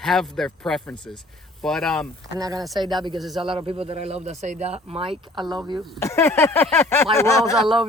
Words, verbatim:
have their preferences. But um, I'm not gonna say that because there's a lot of people that I love that say that. Mike, I love you. Mike Wells, I love you.